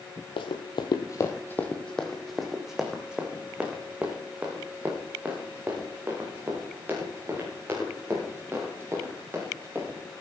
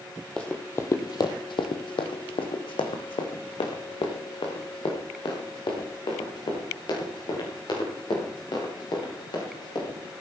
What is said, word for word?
(no speech)